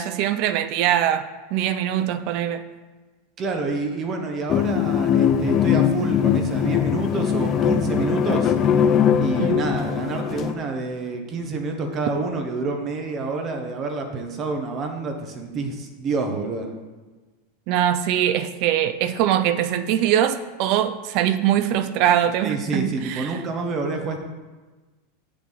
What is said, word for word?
Yo siempre metía diez minutos, ponele. Claro, y, y bueno, y ahora este, estoy a full con esas diez minutos o quince minutos y nada, ganarte una de quince minutos cada uno que duró media hora de haberla pensado una banda, te sentís Dios, boludo. No, sí, es que es como que te sentís Dios o salís muy frustrado. Te... Sí, sí, sí, tipo, nunca más me volví a jugar